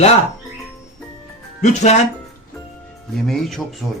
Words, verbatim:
Ya lütfen. Yemeği çok zor